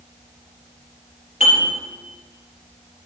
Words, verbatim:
(no speech)